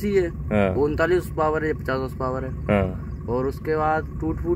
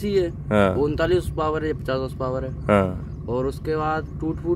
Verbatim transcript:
है, उनतालीस पावर है, पचास पावर है। हाँ। और उसके बाद टूट फूट